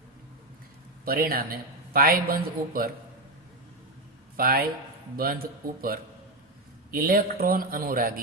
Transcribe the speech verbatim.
પરિણામે પાઈ બંધ ઉપર પાઈ બંધ ઉપર ઇલેક્ટ્રોન અનુરાગી